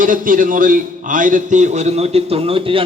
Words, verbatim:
ആയിരത്തി ഇരുന്നൂറിൽ ആയിരത്തി ഒരുന്നൂറ്റി തൊണ്ണൂറ്റി